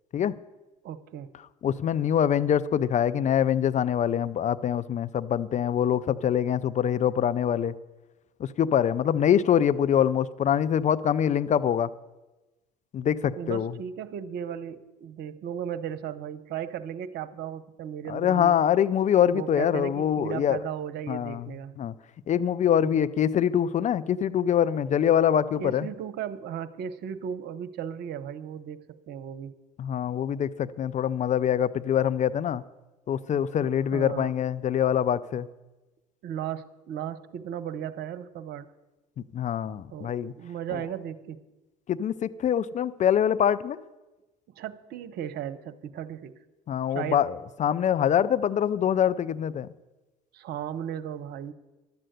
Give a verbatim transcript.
ठीक है। ओके। उसमें न्यू एवेंजर्स को दिखाया कि नए एवेंजर्स आने वाले हैं, आते हैं उसमें सब बनते हैं, वो लोग सब चले गए हैं सुपर हीरो पुराने वाले, उसके ऊपर है। मतलब नई स्टोरी है पूरी, ऑलमोस्ट पुरानी से बहुत कम ही लिंकअप होगा, देख सकते बस हो। ठीक है, फिर ये वाली देख लूंगा मैं तेरे साथ भाई, ट्राई कर लेंगे, क्या पता हो सकता है मेरे अरे अंदर भी हाँ, अरे एक मूवी और भी वो तो यार, कहते हैं ना कि वो कीड़ा यार। पैदा हो जाए ये देखने हाँ का। हाँ, एक मूवी और भी है केसरी टू, सुना है केसरी टू के बारे में? जलियांवाला बाग के ऊपर है। केसरी टू का, हाँ केसरी टू अभी चल रही है भाई, वो देख सकते हैं वो भी। हाँ वो भी देख सकते हैं, थोड़ा मज़ा भी आएगा, पिछली बार हम गए थे ना, तो उससे उससे रिलेट भी कर हाँ, पाएंगे जलियांवाला बाग से। लास्ट लास्ट कितना बढ़िया था यार उसका पार्ट, हाँ तो भाई। मजा वो आएगा देख के। कितने सिख थे उसमें पहले वाले पार्ट में? छत्तीस थे शायद, छत्तीस, थर्टी सिक्स हाँ वो बा, शायद। सामने हजार थे, पंद्रह सौ, दो हजार थे, कितने थे? सामने तो भाई